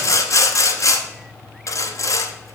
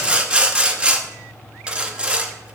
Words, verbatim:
(no speech)